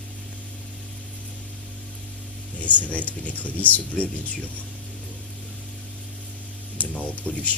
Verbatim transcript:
Et ça va être une écrevisse bleue, bien sûr, de ma reproduction.